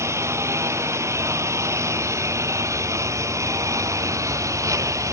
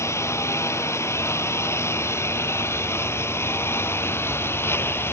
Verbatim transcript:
(no speech)